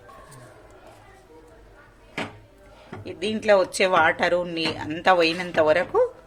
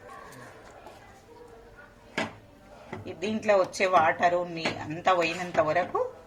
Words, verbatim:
దీంట్లో వచ్చే వాటరు అంతా పోయినంత వరకు